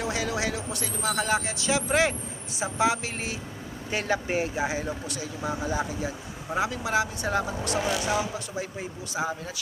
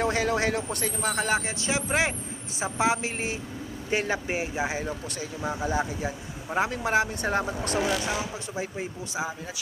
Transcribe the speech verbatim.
Hello, hello, hello po sa inyo mga kalaki. At syempre, sa family de la Vega. Hello po sa inyo mga kalaki dyan. Maraming maraming salamat po sa walang sawang pagsubaybay po sa amin. At